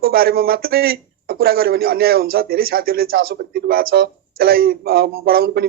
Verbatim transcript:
को बारेमा मात्रै कुरा गर्यो भने अन्याय हुन्छ। धेरै साथीहरूले चासो पनि दिनुभएको छ, त्यसलाई बढाउनु पनि